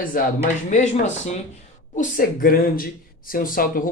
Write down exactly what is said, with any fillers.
Mas mesmo assim, por ser grande, ser um salto